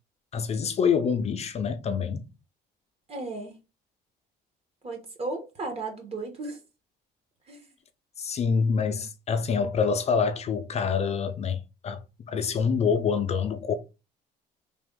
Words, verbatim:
Às vezes foi algum bicho, né, também. É, pode ser. Ou tarado doido. Sim, mas assim, ó, pra elas falar que o cara, né, a- parecia um lobo andando, co-